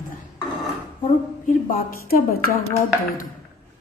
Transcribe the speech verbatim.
और फिर बाकी का बचा हुआ दूध